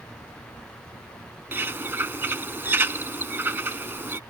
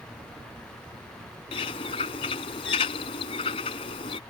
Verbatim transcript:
(no speech)